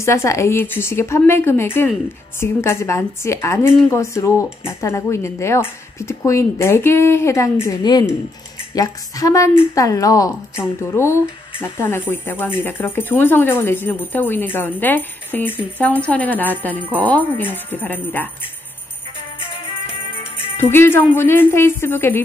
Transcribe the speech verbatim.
육사사 에이 주식의 판매 금액은 지금까지 많지 않은 것으로 나타나고 있는데요. 비트코인 네 개에 해당되는 약 사만 달러 정도로 나타나고 있다고 합니다. 그렇게 좋은 성적을 내지는 못하고 있는 가운데 승인신청 철회가 나왔다는 거 확인하시길 바랍니다. 독일 정부는 페이스북의